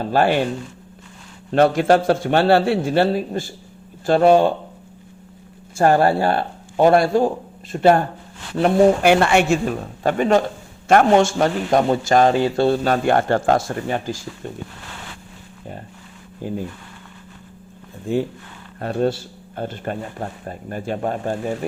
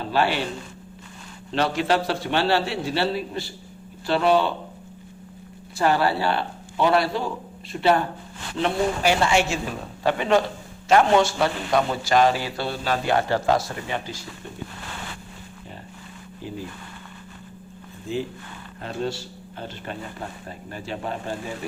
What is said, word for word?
lain. No kitab terjemahan nanti jenengan cara caranya orang itu sudah nemu enaknya gitu loh. Tapi no, kamus nanti kamu cari itu nanti ada tasrifnya di situ gitu. Ya, ini. Jadi harus harus banyak praktek. Nah, jamaah praktek itu